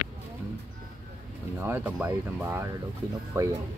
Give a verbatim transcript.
mình nói tầm bậy tầm bạ rồi đôi khi nó phiền.